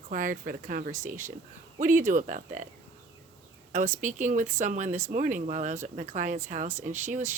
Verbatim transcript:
required for the conversation. What do you do about that? I was speaking with someone this morning while I was at my client's house, and she was